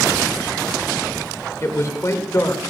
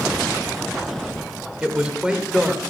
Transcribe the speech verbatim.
It was quite dark